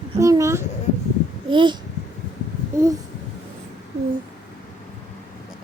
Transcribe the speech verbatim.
ใช่ไหมอีอี